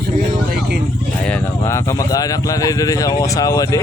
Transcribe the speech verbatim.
Ayan, mga kamag-anak lang rin sa Osawa din.